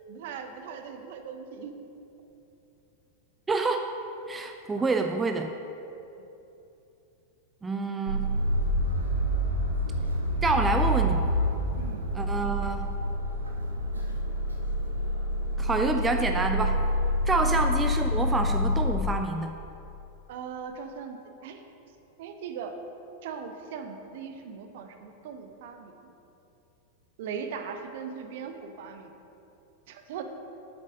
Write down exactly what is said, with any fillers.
不太不太对，不太公平。不会的，不会的。嗯，让我来问问你，呃，考一个比较简单的吧。照相机是模仿什么动物发明的？呃，照相机，哎哎，这个照相机是模仿什么动物发明的？雷达是根据蝙蝠发明的。照相